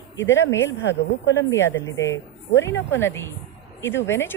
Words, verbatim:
ಇದರ ಮೇಲ್ಭಾಗವು ಕೊಲಂಬಿಯಾದಲ್ಲಿದೆ. ಒರಿನೊಕೊ ನದಿ ಇದು ವೆನೆಜುವೆಲಾ